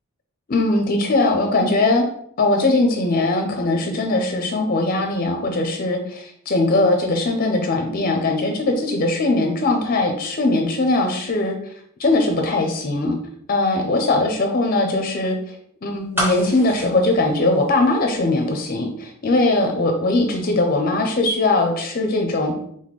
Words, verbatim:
嗯，的确，我感觉，呃，我最近几年可能是真的是生活压力啊，或者是整个这个身份的转变啊，感觉这个自己的睡眠状态、睡眠质量是真的是不太行。嗯，我小的时候呢，就是嗯年轻的时候就感觉我爸妈的睡眠不行，因为我我一直记得我妈是需要吃这种。